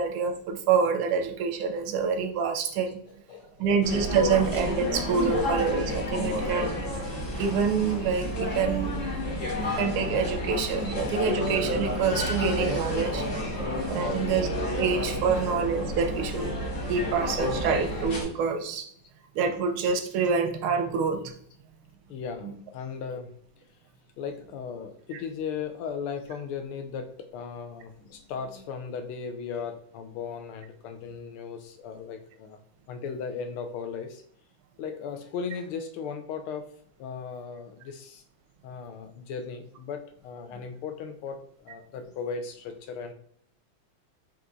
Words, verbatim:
that you have put forward that education is a very vast thing and it just doesn't end in school or colleges. I think it can even like we can we can take education. I think education equals to gaining knowledge and there's no age for knowledge that we should keep ourselves tied to because that would just prevent our growth. Yeah, and uh, like uh, it is a, a lifelong journey that uh, starts from the day we are uh, born and continues uh, like uh, until the end of our lives. Like uh, schooling is just one part of uh, this uh, journey, but uh, an important part uh, that provides structure and